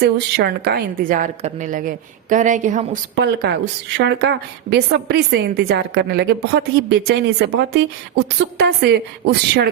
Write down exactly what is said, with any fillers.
से उस क्षण का इंतजार करने लगे। कह रहे हैं कि हम उस पल का, उस क्षण का बेसब्री से इंतजार करने लगे, बहुत ही बेचैनी से, बहुत ही उत्सुकता से उस क्षण